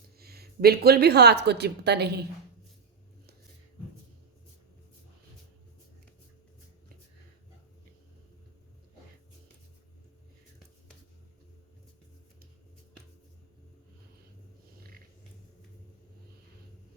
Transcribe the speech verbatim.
बिल्कुल भी हाथ को चिपकता नहीं।